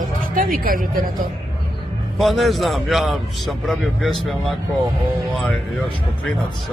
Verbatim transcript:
Šta vi kažete na to? Pa ne znam, ja sam pravio pjesme onako, ovaj, još ko klinac.